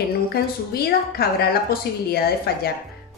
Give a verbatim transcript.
Nunca en su vida cabrá la posibilidad de fallar.